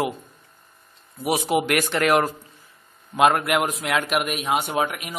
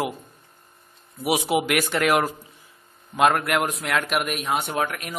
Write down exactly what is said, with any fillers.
तो वो उसको बेस करे और मार्बल ग्रेवल उसमें ऐड कर दे। यहाँ से वाटर इन